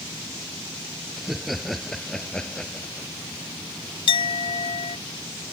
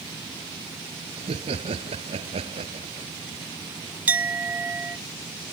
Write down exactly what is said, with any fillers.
(no speech)